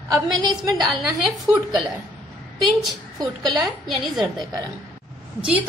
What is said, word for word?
अब मैंने इसमें डालना है food colour, pinch food colour यानी जर्दे का रंग। जी